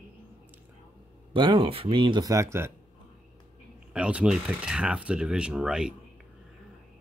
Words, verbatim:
But I don't know, for me, the fact that I ultimately picked half the division right